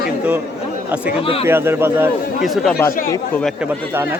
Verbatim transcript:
কিন্তু আজকে কিন্তু পেঁয়াজের বাজার কিছুটা বাড়তি, খুব একটা বাড়তে তা না,